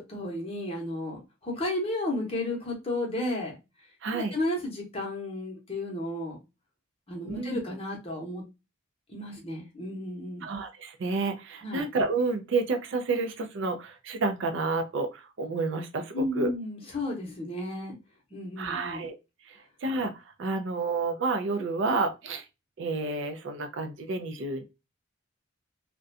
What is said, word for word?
通りに、あの、他に目を向けることで、手はい。放す時間っていうのを、あの、持てるうん。かなとは思いますね。うんうんそうですね。うん。はい。なんか、うん、定着させる一つの手段かなと思いました、すうごく。ん、そうですね。うんうんうん。はい。じゃあ、あの、まあ、夜は、ええ、そんな感じでにじゅう